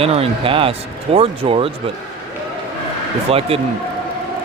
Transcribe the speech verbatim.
Entering pass toward George, but deflected and